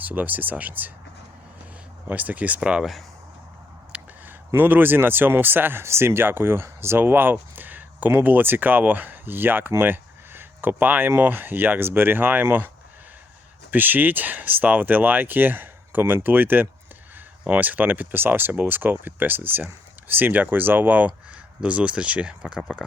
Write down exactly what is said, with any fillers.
сюди всі саджанці. Ось такі справи. Ну, друзі, на цьому все. Всім дякую за увагу. Кому було цікаво, як ми копаємо, як зберігаємо, пишіть, ставте лайки, коментуйте. Ось, хто не підписався, обов'язково підписуйтеся. Всім дякую за увагу. До зустрічі. Пока-пока.